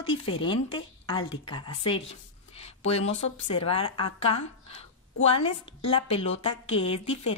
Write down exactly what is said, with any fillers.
diferente al de cada serie. Podemos observar acá cuál es la pelota que es diferente